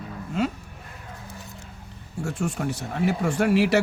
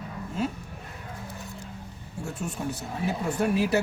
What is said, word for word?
ఇంకా చూసుకోండి సార్, అన్ని ప్రొసీజర్ నీట్గా